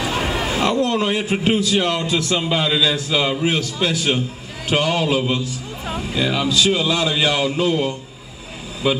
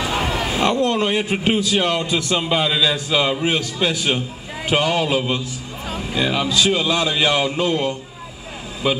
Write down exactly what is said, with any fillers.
I want to introduce y'all to somebody that's uh, real special to all of us, and I'm sure a lot of y'all know her.